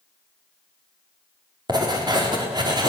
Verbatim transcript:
(no speech)